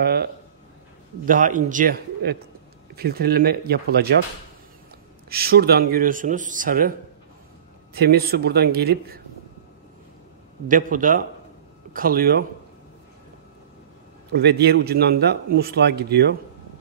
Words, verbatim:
daha ince filtreleme yapılacak. Şuradan görüyorsunuz sarı temiz su buradan gelip depoda kalıyor ve diğer ucundan da musluğa gidiyor.